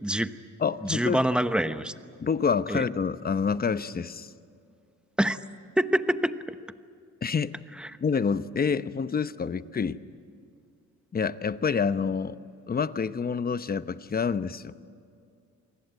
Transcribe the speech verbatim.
じゅう、あ、じゅうバナナぐらいやりました。僕は彼とあの仲良しです。え、なんかえ、本当ですか？びっくり。いや、やっぱりあの、うまくいく者同士はやっぱ気が合うんですよ。